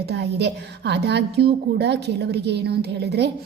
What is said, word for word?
ಇದೆ. ಆದಾಗ್ಯೂ ಕೂಡ ಕೆಲವರಿಗೆ ಏನು ಅಂತ ಹೇಳಿದರೆ